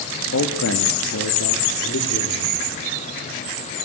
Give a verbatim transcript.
Open for the deliberation.